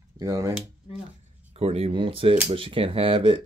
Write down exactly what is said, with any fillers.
You know what I mean? Yeah. Courtney wants it, but she can't have it.